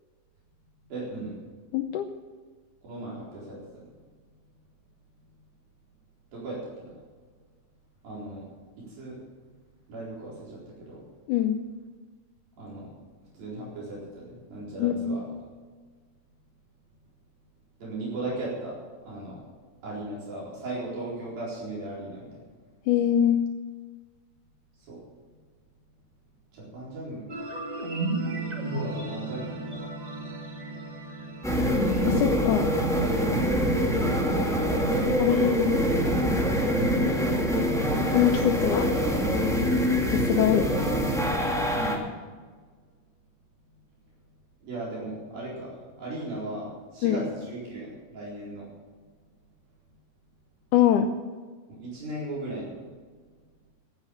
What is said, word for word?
え、うん。本当？この前発表されてたよ。どこやったっけな。あの、いつライブか忘れちゃったけど、うん。あの、普通に発表されてたで。なんちゃらツアーとか。でもにこだけやった。あの、アリーナツアーは。最後東京か締めでアリーナみたいな。へえ。そう。ジャパンジャム。そうだ、ジャパンジャム。あ、そっか。あれ、この季節はフェスが多いです。いや、でも、あれか。アリーナは4うん。月じゅうくやん、来年の。もうん。ういちねんごぐらいに